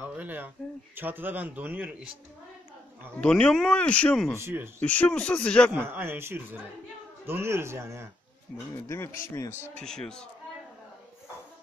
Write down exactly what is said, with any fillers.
Ya öyle ya. Çatıda ben donuyorum işte. Donuyor mu, üşüyor mu? Üşüyoruz. Üşüyor musun, sıcak mı? Aynen üşüyoruz öyle. Donuyoruz yani ha. Donuyor değil mi? Pişmiyoruz, pişiyoruz.